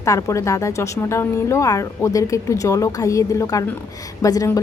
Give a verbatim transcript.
তারপরে দাদা চশমাটাও নিল আর ওদেরকে একটু জলও খাইয়ে দিল, কারণ বজরংবলী